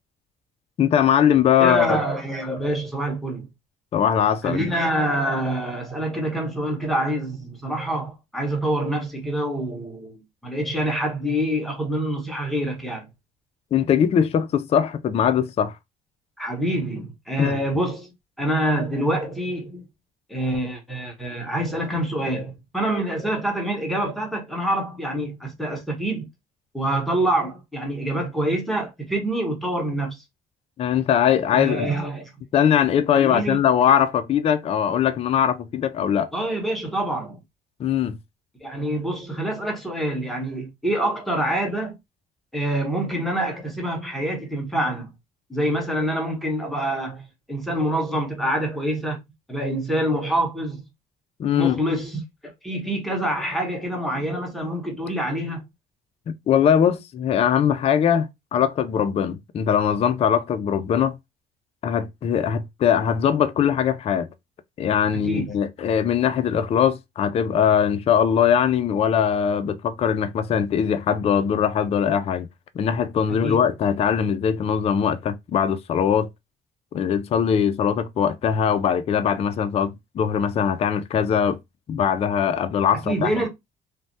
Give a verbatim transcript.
انت يا معلم بقى. يا باشا صباح الفل. صباح العسل. خلينا اسالك كده كام سؤال كده، عايز بصراحه عايز اطور نفسي كده وما لقيتش يعني حد ايه اخد منه نصيحه غيرك يعني. انت جيت للشخص الصح في الميعاد الصح. حبيبي آه بص انا دلوقتي آه آه عايز اسالك كام سؤال، فانا من الاسئله بتاعتك من الاجابه بتاعتك انا هعرف يعني أست- استفيد وهطلع يعني اجابات كويسه تفيدني وتطور من نفسي. يعني انت عاي... عايز آه تسألني عن ايه؟ طيب عشان خليني. لو اعرف افيدك او اقول لك ان انا اعرف افيدك او لا. اه يا باشا طبعا. امم يعني بص خليني اسالك سؤال، يعني ايه اكتر عاده آه، ممكن ان انا اكتسبها في حياتي تنفعني؟ زي مثلا ان انا ممكن ابقى انسان منظم تبقى عاده كويسه، ابقى انسان محافظ امم مخلص، في في كذا حاجه كده معينه مثلا ممكن تقول لي عليها. والله بص، هي اهم حاجة علاقتك بربنا. انت لو نظمت علاقتك بربنا هت... هت... هتظبط كل حاجة في حياتك. يعني اكيد. آه، من ناحية الإخلاص هتبقى إن شاء الله، يعني ولا بتفكر إنك مثلا تأذي حد ولا تضر حد ولا أي حاجة. من ناحية تنظيم اكيد. الوقت هتعلم إزاي تنظم وقتك بعد الصلوات، تصلي صلاتك في وقتها، وبعد كده بعد مثلا صلاة الظهر مثلا هتعمل كذا، بعدها قبل العصر اكيد هتعمل. لان